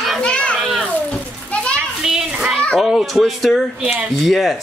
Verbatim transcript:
Oh, Twister? Yes. Yes.